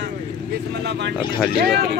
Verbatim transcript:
खाली बकरी